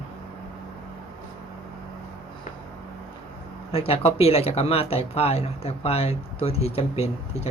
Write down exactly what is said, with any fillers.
หลังจาก copy แล้วจะกลับมาแตกไฟล์เนาะแตกไฟล์ตัวที่จำเป็นที่จะ